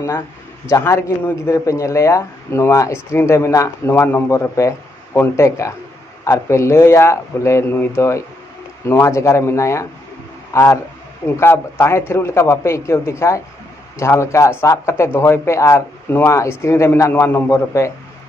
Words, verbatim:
जहाँ रगी नुई गिद्रे पे नेलेया नोवा स्क्रीन रे मेना नोवा नंबर पे कॉन्टेक्टा और पे लैया बोले नुई दो नोवा जगह रे मेनाया और उनका ताहे थिरु लेका बापे इकेव दिखाय जहाँ लेका साब कते दोहय पे और नोवा स्क्रीन रे मेना नोवा नंबर पे